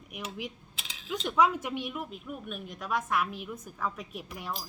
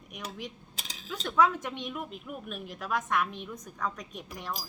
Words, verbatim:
เอลวิสรู้สึกว่ามันจะมีรูปอีกรูปหนึ่งอยู่แต่ว่าสามีรู้สึกเอาไปเก็บแล้ว